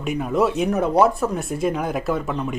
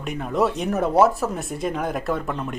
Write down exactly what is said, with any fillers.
அப்படினாலோ என்னோட வாட்ஸ்அப் மெசேஜை என்னால் ரெக்கவர் பண்ண முடியும்.